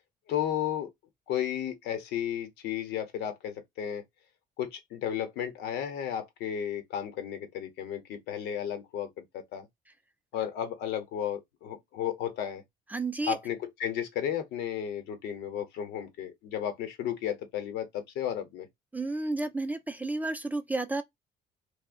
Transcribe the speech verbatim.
तो कोई ऐसी चीज़ या फिर आप कह सकते हैं कुछ डेवलपमेंट आया है आपके काम करने के तरीके में कि पहले अलग हुआ करता था और अब अलग हुआ हो, हो, होता है? हाँ जी, आपने कुछ चेंजेस करे हैं अपने रूटीन में वर्क फ्रॉम होम के जब आपने शुरू किया था पहली बार तब से और अब में? उम, जब मैंने पहली बार शुरू किया था